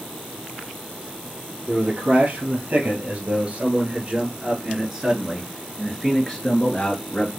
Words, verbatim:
There was a crash from the thicket as though someone had jumped up in it suddenly, and the phoenix stumbled out, rep